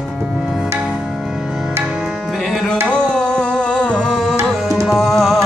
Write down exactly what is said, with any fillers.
मेरो